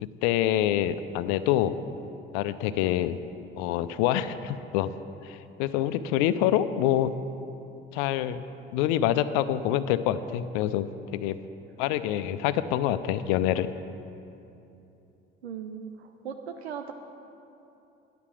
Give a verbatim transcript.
그때 아내도 나를 되게 어, 좋아했었어. 그래서 우리 둘이 서로 뭐 잘 눈이 맞았다고 보면 될 것 같아. 그래서 되게 빠르게 사귀었던 것 같아, 연애를. 음, 어떻게 하다